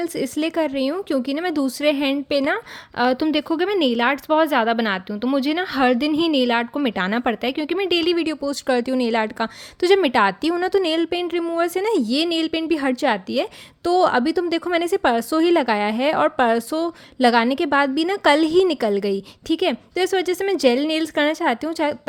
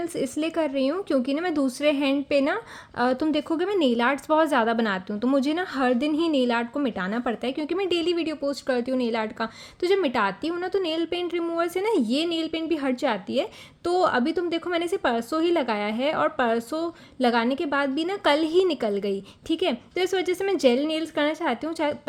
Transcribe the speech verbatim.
इसलिए कर रही हूँ क्योंकि ना मैं दूसरे हैंड पे ना तुम देखोगे मैं नेल आर्ट्स बहुत ज़्यादा बनाती हूँ, तो मुझे ना हर दिन ही नेल आर्ट को मिटाना पड़ता है क्योंकि मैं डेली वीडियो पोस्ट करती हूँ नेल आर्ट का। तो जब मिटाती हूँ ना तो नेल पेंट रिमूवर से ना ये नेल पेंट भी हट जाती है। तो अभी तुम देखो मैंने इसे परसों ही लगाया है और परसों लगाने के बाद भी ना कल ही निकल गई, ठीक है। तो इस वजह से मैं जेल नेल्स करना चाहती हूँ